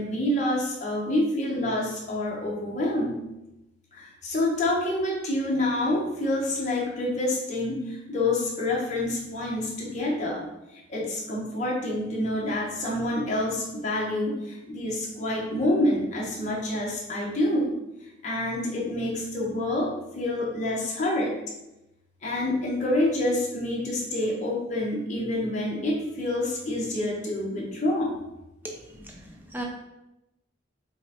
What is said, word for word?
we lost, uh, we feel lost or overwhelmed. So, talking with you now feels like revisiting those reference points together. It's comforting to know that someone else value these quiet moments as much as I do, and it makes the world feel less hurried and encourages me to stay open even when it feels easier to withdraw.